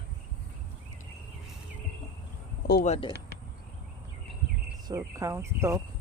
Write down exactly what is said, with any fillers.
over there. So count stop.